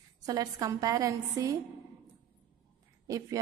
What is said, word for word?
So let's compare and see. If you